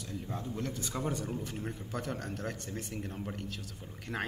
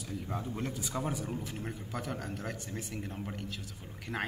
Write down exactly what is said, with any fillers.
اللي بعده بيقول لك discover the rule of numerical pattern and write the missing number in each of the following. هنا